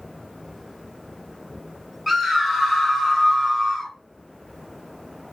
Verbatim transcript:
(no speech)